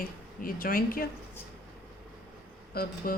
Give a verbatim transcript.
ये ज्वाइन किया। अब